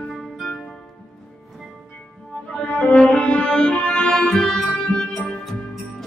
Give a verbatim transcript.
(no speech)